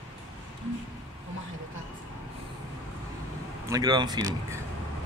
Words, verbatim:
Pomachaj do taty. Nagrałam filmik.